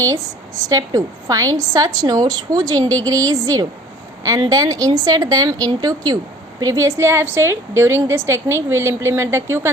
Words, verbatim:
is step two. Find such nodes whose in degree is zero and then insert them into Q. Previously I have said during this technique we will implement the Q concept.